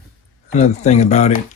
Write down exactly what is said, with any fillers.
Another thing about it,